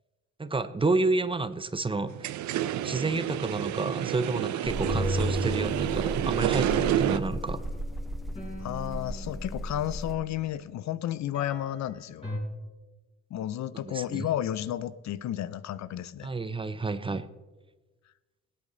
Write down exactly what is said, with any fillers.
なんか、どういう山なんですか？その、自然豊かなのか、それともなんか結構乾燥してるような、なんか、あんまり入ってない山なのか。ああ、そう、結構乾燥気味で、もう本当に岩山なんですよ。もうずっとこう、なんですね。岩をよじ登っていくみたいな感覚ですね。はいはいはいはい。